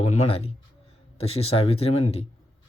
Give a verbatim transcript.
म्हणाली. तशी सावित्री म्हणली,